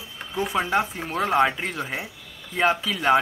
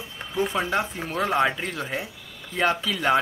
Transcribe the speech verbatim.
profunda femoral artery जो है ये आपकी